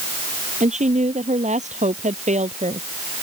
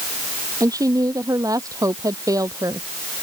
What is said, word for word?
and she knew that her last hope had failed her.